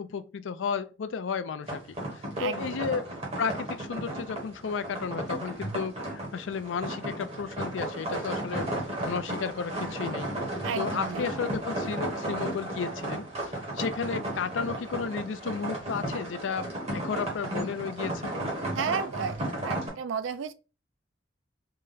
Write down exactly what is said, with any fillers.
উপকৃত হয় হতে হয় মানুষ আরকি। তো এই যে একদম। প্রাকৃতিক সৌন্দর্যে যখন সময় কাটানো হয় তখন কিন্তু আসলে মানসিক একটা প্রশান্তি আসে। এটা তো আসলে কোনো অস্বীকার করার কিছুই নেই। তো একদম আপনি ঠিক। আসলে যখন শ্রী শ্রীমঙ্গল গিয়েছিলেন, সেখানে কাটানো কি কোনো নির্দিষ্ট মুহূর্ত আছে যেটা এখন আপনার মনে রয়ে গিয়েছে? হ্যাঁ, আ একটা মজা হয়েছে